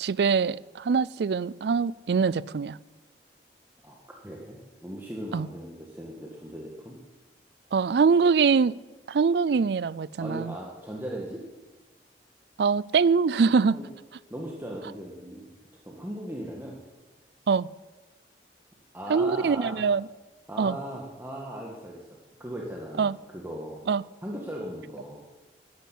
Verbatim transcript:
집에 하나씩은 항 있는 제품이야. 아, 그래? 음식을 어. 만드는 데 쓰는 그 전자제품? 어, 한국인, 한국인이라고 했잖아. 아니, 아, 전자레인지? 어, 땡. 너무 쉽잖아, 전자레인지. 한국인이라면? 어. 아, 한국인이라면, 아, 어. 아, 알겠어, 알겠어. 그거 있잖아. 어. 그거. 어. 삼겹살 굽는 거.